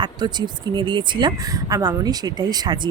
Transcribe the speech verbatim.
এত চিপস কিনে দিয়েছিলাম আর মামনি সেটাই সাজিয়ে